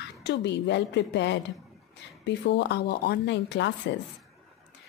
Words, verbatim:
to be well prepared before our online classes.